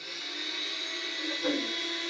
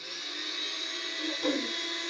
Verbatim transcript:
(no speech)